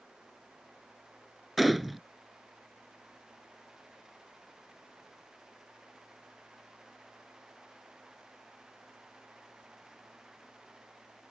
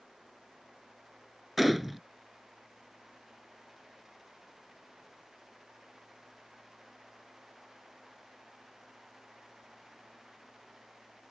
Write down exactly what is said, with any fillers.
(no speech)